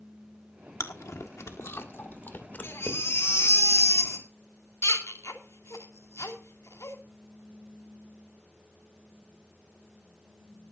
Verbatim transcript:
(no speech)